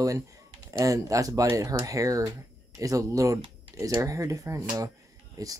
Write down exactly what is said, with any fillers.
and and that's about it. Her hair is a little. Is her hair different? No, it's